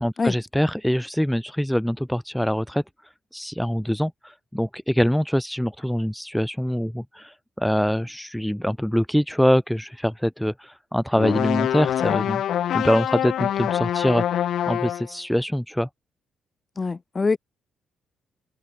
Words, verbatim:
En tout cas, Ouais. j'espère et je sais que ma tutrice va bientôt partir à la retraite, d'ici un ou deux ans. Donc également, tu vois, si je me retrouve dans une situation où, bah, je suis b un peu bloqué, tu vois, que je vais faire peut-être, heu, un travail alimentaire, ça me me permettra peut-être de me sortir un peu de cette situation, tu vois? Ouais, oui.